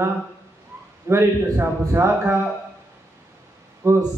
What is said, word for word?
niba ari iryo jambo ushaka rwose